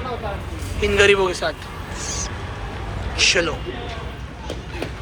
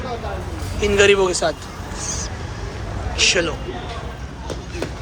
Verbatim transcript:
In गरीबों के साथ। चलो।